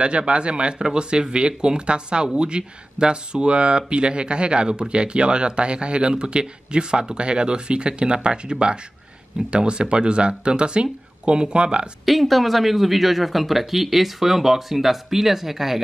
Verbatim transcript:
A base é mais para você ver como está a saúde da sua pilha recarregável, porque aqui ela já está recarregando, porque de fato o carregador fica aqui na parte de baixo. Então você pode usar tanto assim como com a base. Então, meus amigos, o vídeo de hoje vai ficando por aqui. Esse foi o unboxing das pilhas recarregáveis